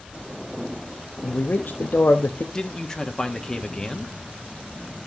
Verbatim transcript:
When we reached the door of the... Didn't you try to find the cave again?